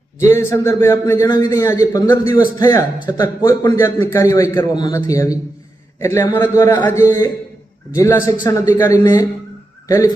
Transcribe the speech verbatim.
જે સંદર્ભે આપને જણાવી દઈએ, આજે પંદર દિવસ થયા છતાં કોઈ પણ જાતની કાર્યવાહી કરવામાં નથી આવી. એટલે અમારા દ્વારા આજે જિલ્લા શિક્ષણ અધિકારીને ટેલિફોન